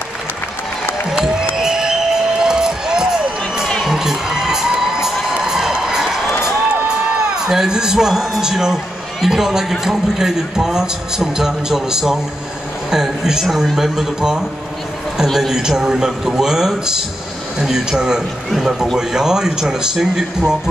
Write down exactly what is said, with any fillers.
Thank you. Thank you. Yeah, this is what happens, you know. You've got like a complicated part sometimes on a song, and you're trying to remember the part, and then you're trying to remember the words, and you're trying to remember where you are, you're trying to sing it properly.